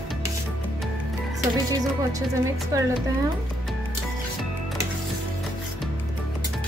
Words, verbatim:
सभी चीज़ों को अच्छे से मिक्स कर लेते हैं हम।